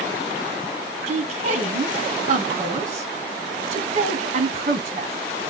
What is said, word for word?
He came, of course, to beg and protest